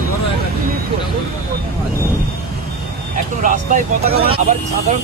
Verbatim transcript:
একদম রাস্তায় পতাকা আবার সাধারণ